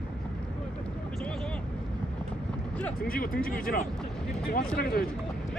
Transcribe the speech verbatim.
정아 정아 등지고 등지고 유진아. 좀 확실하게 져야지.